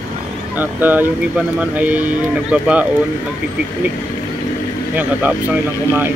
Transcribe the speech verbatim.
At uh, yung iba naman ay nagbabaon, nagpipiknik. Ayan, katapos ang ilang kumain.